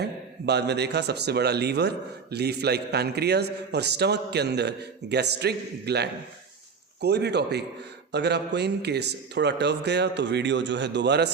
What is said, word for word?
बाद में देखा सबसे बड़ा लीवर, लीफ लाइक पैनक्रियाज, और स्टमक के अंदर गैस्ट्रिक ग्लैंड। कोई भी टॉपिक अगर आपको इन केस थोड़ा टफ गया तो वीडियो जो है दोबारा